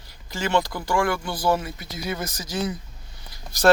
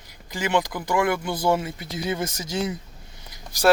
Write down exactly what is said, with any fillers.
клімат-контроль однозонний, підігріви сидінь. Все